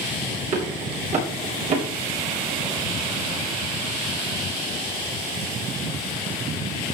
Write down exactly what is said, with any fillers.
(no speech)